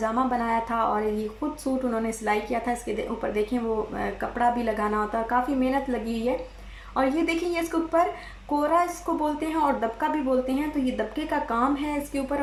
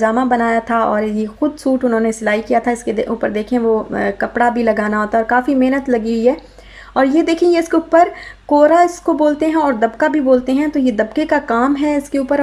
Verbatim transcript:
पजामा बनाया था और ये ख़ुद सूट उन्होंने सिलाई किया था। इसके ऊपर देखें वो कपड़ा भी लगाना होता है और काफ़ी मेहनत लगी हुई है। और ये देखें ये इसके ऊपर कोरा इसको बोलते हैं और दबका भी बोलते हैं, तो ये दबके का काम है इसके ऊपर।